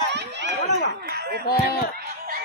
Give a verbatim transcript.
Ok.